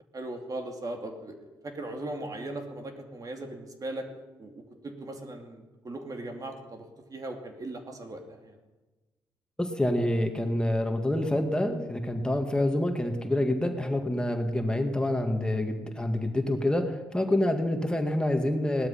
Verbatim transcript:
حلو خالص آه، طب فاكر عزومة معيّنة في رمضان كانت مميزة بالنسبة لك، و وكنتم أنتم مثلًا كلّكم اتجمعتوا وطبختوا فيها، وكان إيه اللي حصل وقتها يعني؟ بُص، يعني كان رمضان اللي فات ده، ده كان طبعًا في عزومة كانت كبيرة جدًا، إحنا كنا متجمّعين طبعًا عند جد عند جدتي وكده، فكنا قاعدين بنتفق إن إحنا عايزين